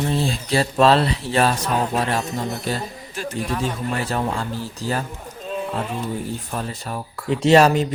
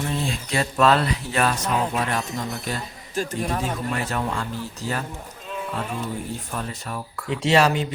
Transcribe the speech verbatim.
আমি গেট পাল ইয়া চাব পাৰে আপোনালোকে ইদি সোমাই যাওঁ আমি এতিয়া আৰু ইফালে চাওক এতিয়া আমি